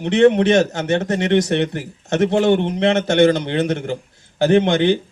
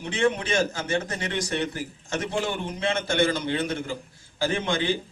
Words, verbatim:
முடியவே முடியாது அந்த இடத்தை நிறைவு செய்வதற்கு. அது போல ஒரு உண்மையான தலைவரை நம்ம இழந்திருக்கிறோம். அதே மாதிரி